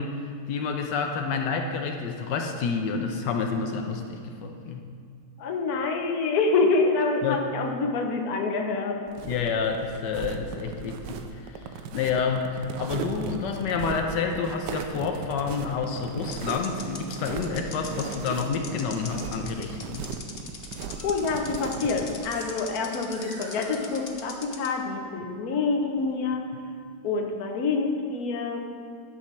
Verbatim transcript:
die immer gesagt hat, mein Leibgericht ist Rösti, und das haben wir immer sehr lustig gefunden. Oh nein, das ja. hat sich auch super süß angehört. Ja, ja, das, äh, das ist echt wichtig. Naja, aber du, du hast mir ja mal erzählt, du hast ja Vorfahren aus Russland. Gibt es da irgendetwas, was du da noch mitgenommen hast an Gerichten? Oh ja, so passiert. Also erstmal so die sowjetischen Klassiker, die Pelmeni und Vareniki